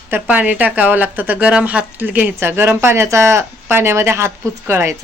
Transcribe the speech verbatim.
तर पाणी टाकावं लागतं. तर गरम हात घ्यायचा, गरम पाण्याचा पाण्यामध्ये हात पुचकळायचा.